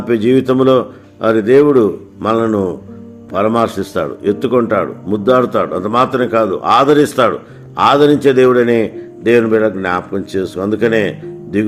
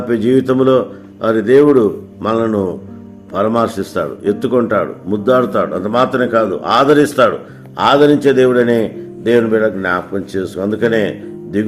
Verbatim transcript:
జీవితంలో వారి దేవుడు మనను పరామర్శిస్తాడు, ఎత్తుకుంటాడు, ముద్దాడుతాడు. అంత మాత్రమే కాదు, ఆదరిస్తాడు. ఆదరించే దేవుడనే దేవుని మీద జ్ఞాపకం చేసు. అందుకనే